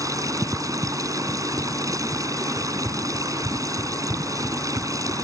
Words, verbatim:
(no speech)